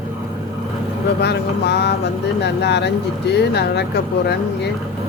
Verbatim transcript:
இப்போ பாருங்க மா வந்து நல்லா அரைஞ்சிட்டு நான் இறக்க போகிறேன். இங்கே